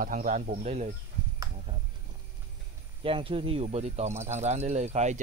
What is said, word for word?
มาทางร้านผมได้เลยนะครับแจ้งชื่อที่อยู่เบอร์ติดต่อมาทางร้านได้เลยใคร